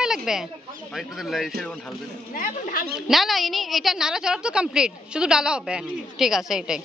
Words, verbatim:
লাগবে না না ইনি এটা নাড়াচাড়া তো কমপ্লিট, শুধু ডালা হবে। ঠিক আছে, এটাই।